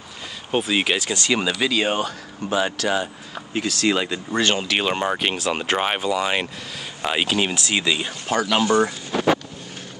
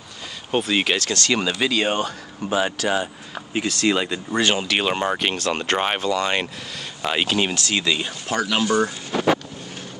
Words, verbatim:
Hopefully you guys can see them in the video, but uh, you can see like the original dealer markings on the drive line. Uh, you can even see the part number